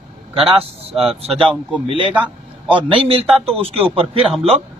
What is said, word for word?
कड़ा सजा उनको मिलेगा, और नहीं मिलता तो उसके ऊपर फिर हम लोग